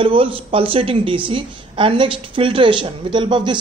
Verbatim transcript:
volts pulsating D C, and next filtration. With help of this